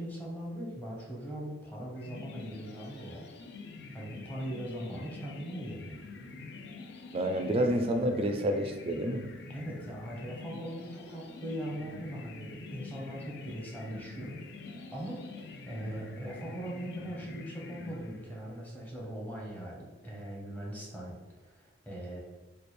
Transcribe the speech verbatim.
İnsanlar diyor ki ben çocuğa bu para ve zaman ayıracağım diye. Hani bu parayı ve zamanı kendime ayırıyorum. Aynen, biraz insanlar bireyselleştiriyor değil mi? Evet ya, hani telefon konunun çok arttığı yerlerde de hani insanlar çok bireyselleşiyor. Ama e, refah oranının kadar aşırı yüksek olmadığı ülkelerde, mesela işte Romanya, e, Yunanistan, e,